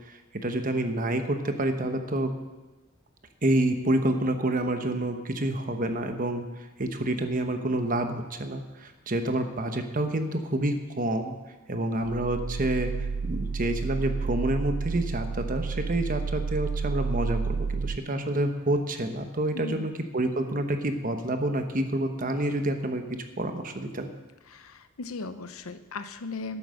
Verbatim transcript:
এটা যদি আমি নাই করতে পারি তাহলে তো এই পরিকল্পনা করে আমার জন্য কিছুই হবে না এবং এই ছুটিটা নিয়ে আমার কোনো লাভ হচ্ছে না। যেহেতু আমার বাজেটটাও কিন্তু খুবই কম এবং আমরা হচ্ছে চেয়েছিলাম যে ভ্রমণের মধ্যে যে যাত্রাটা সেটাই যাত্রাতে হচ্ছে আমরা মজা করব। কিন্তু সেটা আসলে হচ্ছে না। তো এটার জন্য কি পরিকল্পনাটা কি বদলাবো না কি করব তা নিয়ে যদি আপনি আমাকে কিছু পরামর্শ দিতেন? জি, অবশ্যই। আসলে